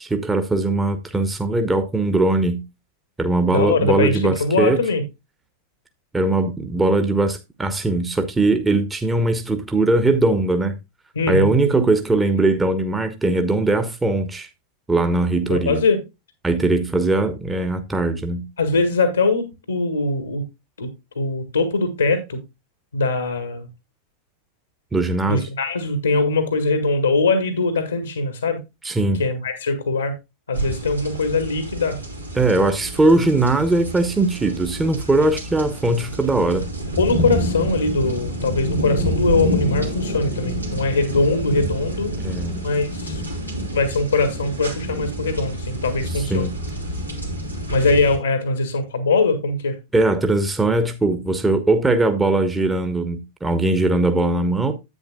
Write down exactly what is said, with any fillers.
que o cara fazia uma transição legal com um drone. Era uma Da bola, hora, bola também de acho que vou lá basquete, também. era uma bola de basquete, assim, só que ele tinha uma estrutura redonda, né? Aí a Uhum. única coisa que eu lembrei da Unimark que tem redonda é a fonte, lá na Dá pra reitoria. fazer. Aí teria que fazer a, é, à tarde, né? Às vezes até o, o, o, o- o topo do teto da, Do do ginásio? ginásio tem alguma coisa redonda, ou ali do, da cantina, sabe? Que Sim. é mais circular. Às vezes tem alguma coisa líquida. É, eu acho que se for o ginásio aí faz sentido. Se não for, eu acho que a fonte fica da hora. Ou no coração ali do. Talvez no coração do Eu Amo Neymar funcione também. Não é redondo, redondo, É, mas vai ser um coração que vai puxar mais pro redondo, assim, talvez funcione. sim. Mas aí é, é a transição com a bola? Como que é? É, a transição é tipo, você ou pega a bola girando, alguém girando a bola na mão,